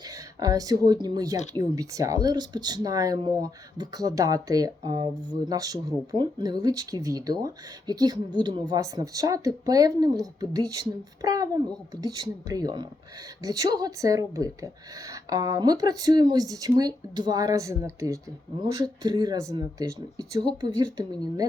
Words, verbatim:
Сьогодні ми, як і обіцяли, розпочинаємо викладати в нашу групу невеличкі відео, в яких ми будемо вас навчати певним логопедичним вправам, логопедичним прийомам. Для чого це робити? Ми працюємо з дітьми два рази на тиждень, може три рази на тиждень. І цього, повірте мені,